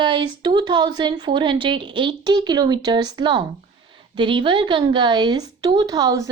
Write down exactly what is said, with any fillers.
is two thousand four hundred eighty kilometers long. The river Ganga is two thousand